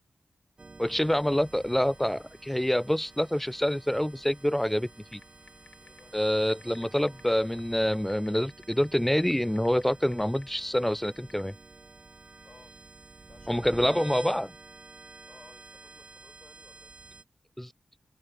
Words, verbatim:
وتشافي عمل لقطه لقطه هي بص لقطه مش هتساعد الفرقه قوي، بس هي كبيره وعجبتني فيه. أه لما طلب من من اداره إدارة النادي ان هو يتعاقد مع مده سنه او سنتين كمان. اه، ده عشان هم كانوا بيلعبوا مع بعض. اه اه يستفاد من خبرته يعني ولا ايه؟